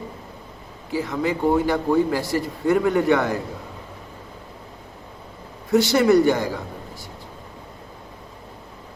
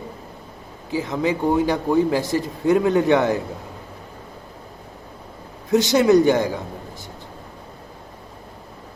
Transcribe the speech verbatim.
कि हमें कोई ना कोई मैसेज फिर मिल जाएगा, फिर से मिल जाएगा हमें मैसेज।